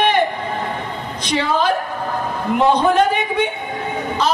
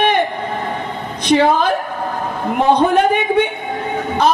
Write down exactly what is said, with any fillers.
চল মহলা দেখবি।